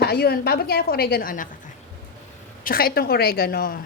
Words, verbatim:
Ayun, babagyan ako oregano, anak. Tsaka itong oregano.